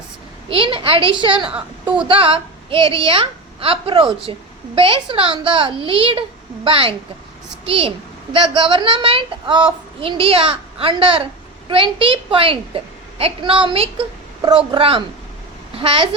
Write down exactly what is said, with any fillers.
In addition to the area approach based on the lead bank scheme, the government of India under twenty point economic program has